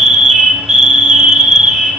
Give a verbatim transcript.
(no speech)